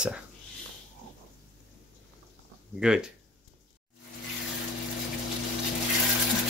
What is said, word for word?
Good.